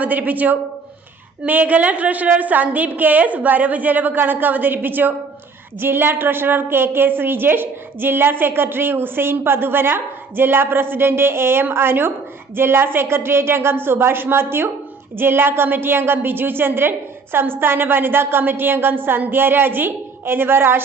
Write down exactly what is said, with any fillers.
അവതരിപ്പിച്ചു. മേഖലാ treasurer Sandeep K S വരവ് ചെലവ് കണക്ക് അവതരിപ്പിച്ചു. ജില്ലാ ട്രഷറർ കെ കെ ശ്രീജേഷ്, ജില്ലാ സെക്രട്ടറി ഹുസൈൻ പതുവന, ജില്ലാ പ്രസിഡന്റ് എ എം അനൂപ്, ജില്ലാ സെക്രട്ടേറിയറ്റ് അംഗം സുഭാഷ് മാത്യു, ജില്ലാ കമ്മിറ്റി അംഗം ബിജു ചന്ദ്രൻ, സംസ്ഥാന വനിതാ കമ്മിറ്റി അംഗം സന്ധ്യ രാജി എന്നിവർ